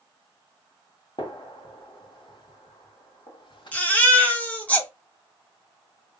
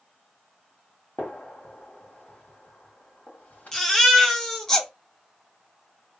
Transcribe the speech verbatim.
(no speech)